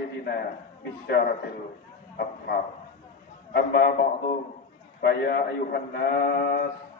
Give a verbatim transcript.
bisyaratil athar. Amma ba'du, fa ya ayuhan nas